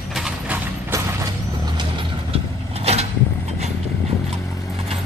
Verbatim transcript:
(no speech)